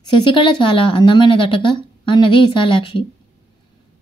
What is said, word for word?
శశికళ చాలా అందమైనదటగా అన్నది విశాలాక్షి.